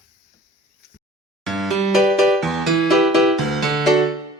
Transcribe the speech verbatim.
(no speech)